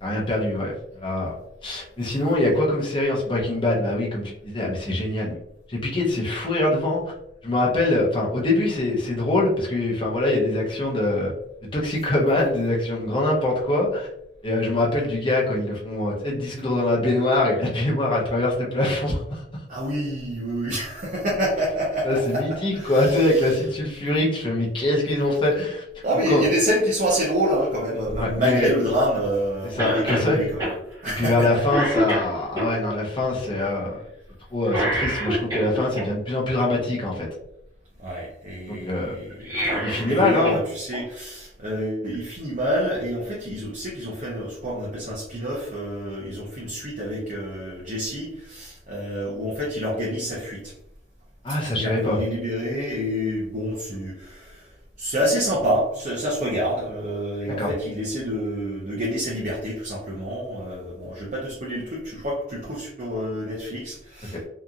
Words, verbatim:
T'as rien perdu, ouais. Là. Mais sinon, il y a quoi comme série en ce Breaking Bad? Bah oui, comme tu disais, ah, mais c'est génial. J'ai piqué de ces fous rires devant. Je me rappelle, euh, enfin, au début, c'est c'est drôle parce que, enfin, voilà, il y a des actions de, de toxicomanes, des actions de grand n'importe quoi. Et euh, je me rappelle du gars quand ils le font, euh, tu sais, discoudre dans la baignoire et la baignoire elle traverse le plafond. Ah oui, oui, oui. Là, c'est mythique, quoi, tu sais, avec l'acide sulfurique. Tu fais, mais qu'est-ce qu'ils ont fait? Ah mais il y a des scènes qui sont assez drôles hein, quand même, Ouais, malgré le mais drame. Euh, c'est ça, et que ça. avec, euh, Et puis vers la fin, ça. Ah ouais, non, la fin, c'est euh, c'est trop euh, c'est triste. Moi, je trouve qu'à la fin, ça devient de plus en plus dramatique, en fait. Ouais, Donc, euh, il et, finit et mal, voilà, hein. tu sais, euh, il finit mal, et en fait, ils, ont- tu sais qu'ils ont fait, un- je crois qu'on appelle ça un spin-off, euh, ils ont fait une suite avec euh, Jesse, euh, où en fait, il organise sa fuite. Ah, ça, je savais Il est pas. libéré, et bon, c'est c'est assez sympa, ça, ça se regarde, euh, et en D'accord. fait, il essaie de, de gagner sa liberté, tout simplement. Euh, bon, je vais pas te spoiler le truc, je crois que tu le trouves sur euh, Netflix. Ok.